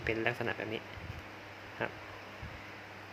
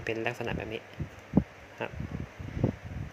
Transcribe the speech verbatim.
เป็นลักษณะแบบนี้ครับ